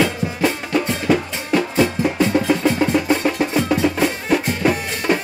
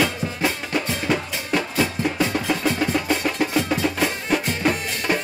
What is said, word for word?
(no speech)